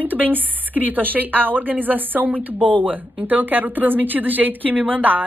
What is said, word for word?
muito bem escrito, achei a organização muito boa. Então eu quero transmitir do jeito que me mandaram.